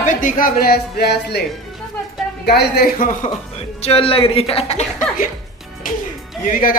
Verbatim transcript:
पे दिखा bracelet guys देखो चल लग रही है। ये भी का